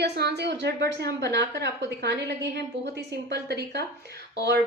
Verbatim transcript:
आसान से और झटपट से हम बनाकर आपको दिखाने लगे हैं, बहुत ही सिंपल तरीका। और